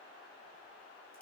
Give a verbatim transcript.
(no speech)